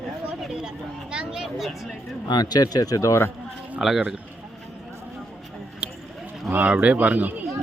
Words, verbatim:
ஆ சரி சரி சரி தோறேன் அழகாக இருக்குது அப்படியே பாருங்கள்.